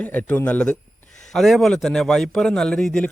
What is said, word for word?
ഏറ്റവും നല്ലത്. അതേപോലെ തന്നെ വൈപ്പർ നല്ല രീതിയിൽ